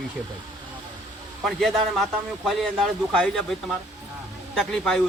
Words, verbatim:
છે ભાઈ, પણ જે દાડે માતામાં ખોલી એ દાડે દુઃખ આવી જાય ભાઈ, તમારે તકલીફ આવી